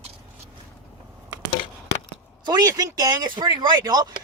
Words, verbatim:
So what do you think, gang? It's pretty great, y'all.